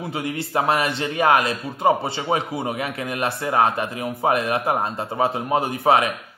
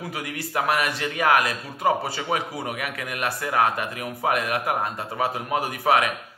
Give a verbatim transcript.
punto di vista manageriale purtroppo c'è qualcuno che anche nella serata trionfale dell'Atalanta ha trovato il modo di fare